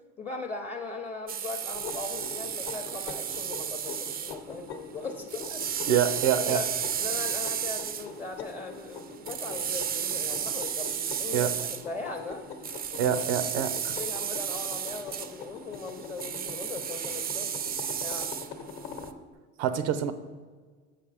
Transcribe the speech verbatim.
Wir waren mit der einen oder anderen Work nach dem Bauch und die ganze Zeit war man echt schon so, oh Gott, ja, ja, ja. Und dann, dann hat er diesen, da hat er, ich weiß auch nicht, wie ich das mache, ich glaube, ja. Hinterher, ne? Ja, ja, ja. Deswegen haben wir dann auch noch mehrere Versuche, man muss da so ein bisschen runterkommen. Ja. Hat sich das dann